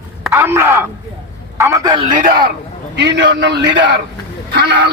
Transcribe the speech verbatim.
আমরা আমাদের লিডার, ইউনিয়নের লিডার, থানা